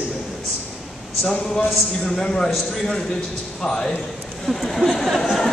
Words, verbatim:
limits. Some of us even memorized three hundred digits of pi.